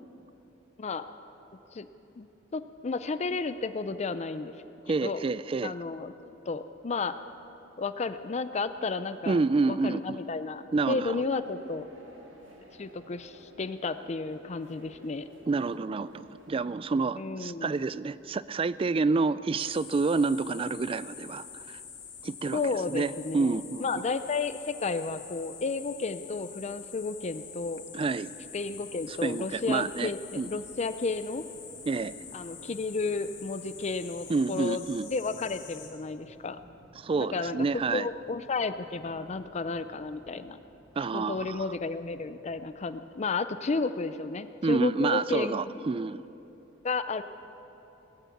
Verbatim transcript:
まあ、ちとまあ、喋れるってほどではないんですけど、ええええ、あのちょっとまあ分かる、なんかあったらなんか分かるなみたいな程度にはちょっと習得してみたっていう感じですね。なるほどなるほど。じゃあもうその、うん、あれですね、最低限の意思疎通はなんとかなるぐらいまでは言ってるわけですね。そうですね。うん、まあ大体世界はこう英語圏とフランス語圏とスペイン語圏とロシア系、ロシア系の、ええ、あのキリル文字系のところで分かれてるじゃないですか。そうですね。だからなんかそこを押さえとけばなんとかなるかなみたいな。あ通り文字が読めるみたいな感じ。まああと中国ですよね。中国語圏がある。